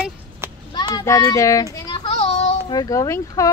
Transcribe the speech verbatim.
Bye. Is Daddy there? We're going home. We're going home.